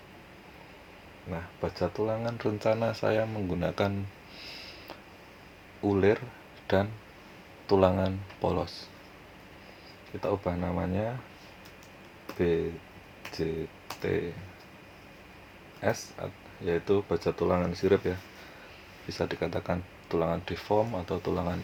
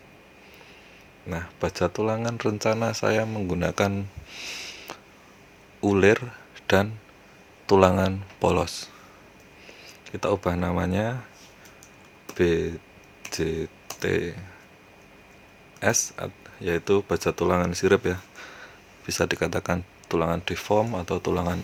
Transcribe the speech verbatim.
Nah, baja tulangan rencana saya menggunakan ulir dan tulangan polos. Kita ubah namanya B J T S, yaitu baja tulangan sirip ya. Bisa dikatakan tulangan deform atau tulangan